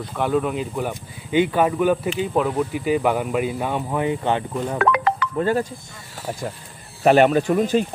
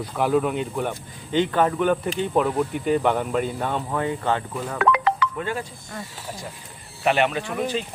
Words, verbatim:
কালো রঙের গোলাপ। এই কাঠগোলাপ থেকেই পরবর্তীতে বাগানবাড়ির নাম হয় কাঠগোলাপ। বোঝা গেছে? আচ্ছা, তাহলে আমরা চলুন সেই